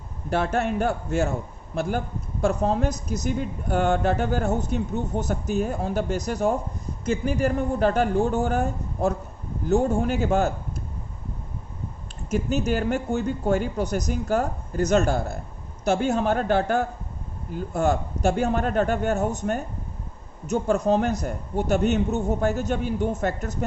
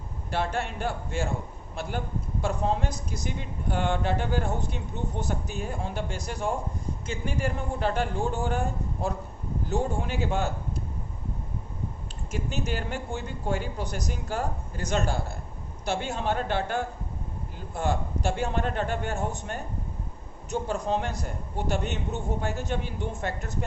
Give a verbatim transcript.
data in the ware house, मतलब performance किसी भी डाटा वेयर हाउस की इम्प्रूव हो सकती है ऑन द बेसिस ऑफ कितनी देर में वो डाटा लोड हो रहा है और लोड होने के बाद कितनी देर में कोई भी क्वेरी प्रोसेसिंग का रिजल्ट आ रहा है, तभी हमारा डाटा तभी हमारा डाटा वेयर हाउस में जो परफॉर्मेंस है वो तभी इम्प्रूव हो पाएगा जब इन दो फैक्टर्स पे